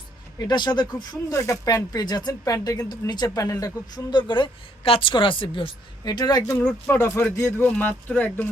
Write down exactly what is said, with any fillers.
এটার সাথে খুব সুন্দর একটা প্যান্ট পেয়ে যাচ্ছেন। প্যান্টে কিন্তু নিচের প্যানেলটা খুব সুন্দর করে কাজ করা আছে ভিউয়ার্স। এটারও একদম লুটপাট অফার দিয়ে দেবো মাত্র একদম